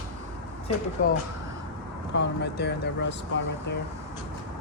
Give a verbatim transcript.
Typical problem right there in that rust spot right there.